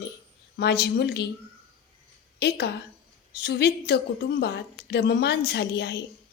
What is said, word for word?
माझी मुलगी एका सुविध कुटुंबात रममाण झाली आहे.